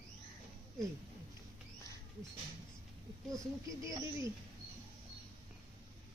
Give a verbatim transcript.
Eita. O poço não que dia, Bibi?